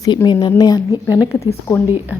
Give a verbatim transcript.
మీ నిర్ణయాన్ని వెనక్కి తీసుకోండి.